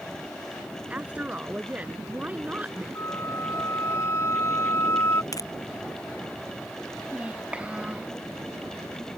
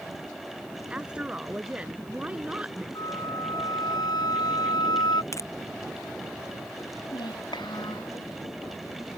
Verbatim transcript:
After all, again, why not?